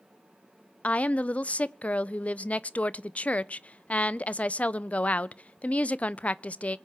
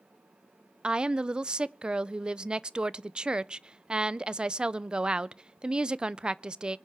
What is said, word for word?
I am the little sick girl who lives next door to the church, and, as I seldom go out, the music on practice day